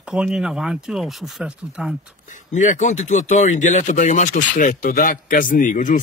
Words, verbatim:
cogni in avanti ho sofferto tanto. Mi racconti il tuo tour in dialetto bergamasco stretto da Casnigo, giusto?